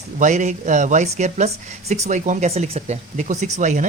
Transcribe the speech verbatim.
Y रहे Y square plus six Y को हम कैसे लिख सकते हैं? देखो सिक्स वाई है ना,